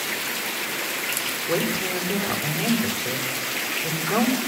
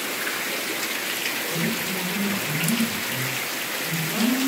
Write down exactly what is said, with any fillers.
Wait for the recommended.